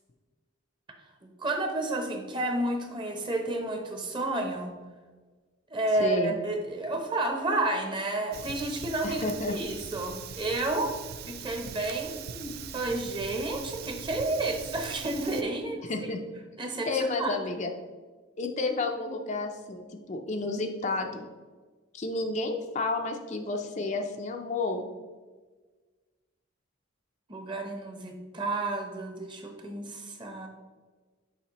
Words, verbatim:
Quando a pessoa assim quer muito conhecer, tem muito sonho, Sim. é, eu falo, vai, né? Tem gente que não liga pra isso. Eu fiquei bem, falei, gente, o que que é isso? Eu fiquei bem assim, Ei, mas decepcionada. amiga, e teve algum lugar assim, tipo, inusitado, que ninguém fala, mas que você assim amou? Lugar inusitado, deixa eu pensar.